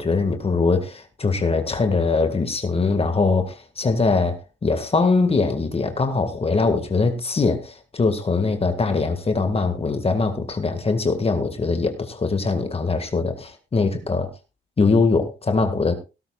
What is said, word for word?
觉得你不如就是趁着旅行，然后现在也方便一点，刚好回来，我觉得近，就从那个大连飞到曼谷，你在曼谷住两天酒店，我觉得也不错。就像你刚才说的那个游游泳，在曼谷的